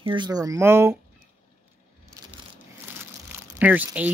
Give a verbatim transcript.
Here's the remote. Here's A